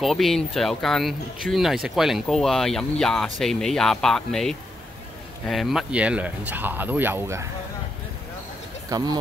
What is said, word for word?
嗰邊就有間專係食龜苓膏啊，飲廿四味、廿八味，誒乜嘢涼茶都有嘅。咁